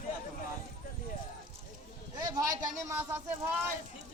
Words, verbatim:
ভাই টাইনে মাছ আছে ভাই।